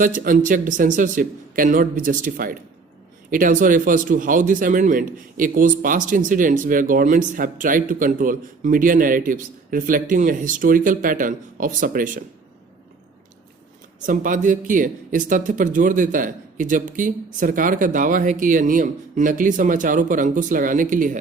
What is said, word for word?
such unchecked censorship cannot be justified. It also refers to how this amendment echoes past incidents where governments have tried to control media narratives, reflecting a historical pattern of suppression. संपादकीय इस तथ्य पर जोर देता है कि जबकि सरकार का दावा है कि यह नियम नकली समाचारों पर अंकुश लगाने के लिए है,